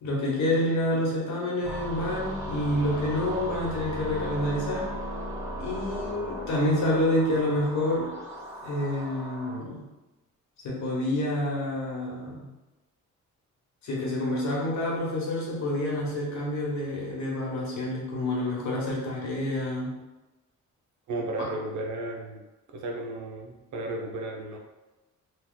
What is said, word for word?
Los que quieren ir a los certámenes van y los que no van a tener que recalendarizar. Y también se habló de que a lo mejor eh, se podía, si es que se conversaba con cada profesor, se podían hacer cambios de, de evaluaciones, como a lo mejor hacer tareas. Como para Pa- recuperar, cosas como para recuperar, ¿no?